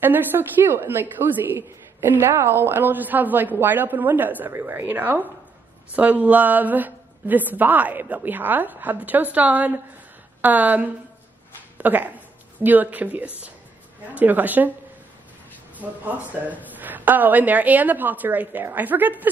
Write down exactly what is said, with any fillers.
And they're so cute and like cozy. And now I don't just have like wide open windows everywhere, you know? So I love this vibe that we have. Have the toast on. Um, okay, you look confused. Yeah. Do you have a question? What pasta? Oh, in there, and the pots are right there. I forget that this